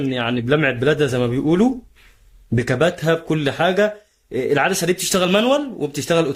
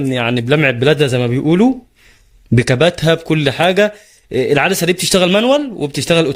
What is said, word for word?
يعني بلمعة بلادها زي ما بيقولوا، بكباتها، بكل حاجه. العدسه دي بتشتغل مانوال وبتشتغل